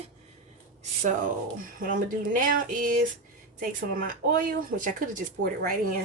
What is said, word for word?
So what I'm gonna do now is take some of my oil, which I could have just poured it right in,